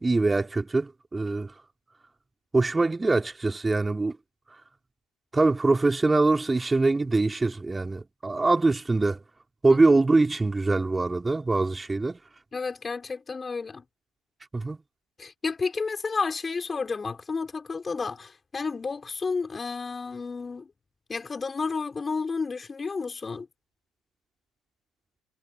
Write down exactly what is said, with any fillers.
İyi veya kötü. Ee, hoşuma gidiyor açıkçası yani bu. Tabii profesyonel olursa işin rengi değişir yani. A- Adı üstünde. Hobi olduğu için güzel bu arada bazı şeyler. Evet, gerçekten öyle. Hı hı. Ya peki mesela şeyi soracağım, aklıma takıldı da. Yani boksun em, ya kadınlar uygun olduğunu düşünüyor musun?